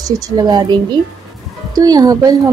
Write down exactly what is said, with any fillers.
Stitch लगा देंगी। तो यहाँ पर हम